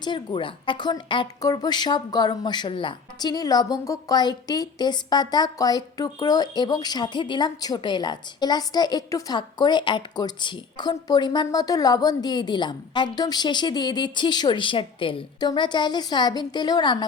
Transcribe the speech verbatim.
মরিচের গুঁড়া। এখন অ্যাড করব সব গরম মশলা, চিনি, লবঙ্গ কয়েকটি, তেজপাতা কয়েক টুকরো এবং সাথে দিলাম ছোট এলাচ। এলাচটা একটু ফাঁক করে অ্যাড করছি। এখন পরিমাণ মতো লবণ দিয়ে দিলাম। একদম শেষে দিয়ে দিচ্ছি সরিষার তেল। তোমরা চাইলে সয়াবিন তেলেও রান্না